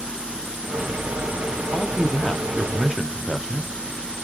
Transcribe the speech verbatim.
All please ask your permission, Professor.